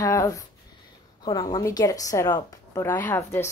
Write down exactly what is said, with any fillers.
have, hold on, let me get it set up, but I have this